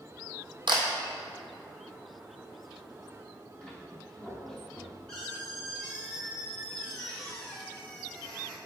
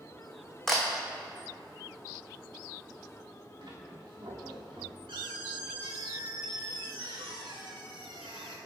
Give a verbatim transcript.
(no speech)